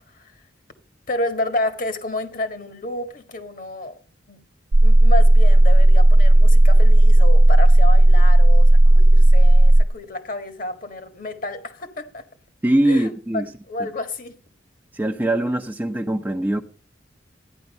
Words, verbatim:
Pero es verdad que es como entrar en un loop y que uno más bien debería poner música feliz o pararse a bailar o sacudirse, sacudir la cabeza, poner metal Sí, sí, sí, o sí. algo así. Sí, al final uno se siente comprendido